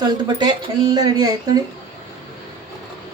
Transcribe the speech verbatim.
ಕಲ್ತು ಬಟ್ಟೆ ಎಲ್ಲ ರೆಡಿ ಆಯ್ತು ನೋಡಿ.